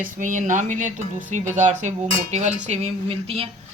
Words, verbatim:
इसमें ये ना मिले तो दूसरी बाज़ार से वो मोटे वाली सेवियाँ मिलती हैं,